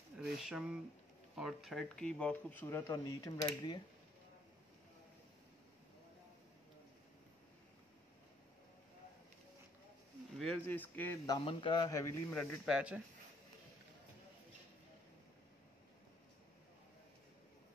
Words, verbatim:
रेशम और थ्रेड की बहुत खूबसूरत और नीट एम्ब्रॉयडरी है। वेयर्स इसके दामन का हेवीली एम्ब्रॉयडर्ड पैच है।